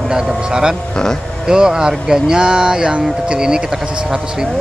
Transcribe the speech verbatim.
Udah agak besaran. Huh? Itu harganya yang kecil ini kita kasih seratus ribu.